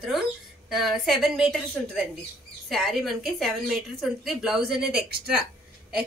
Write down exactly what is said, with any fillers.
Seven metres ఉంటుందండి. శారీ మనకి seven metres ఉంటుంది. బ్లౌజ్ అనేది ఎక్స్ట్రా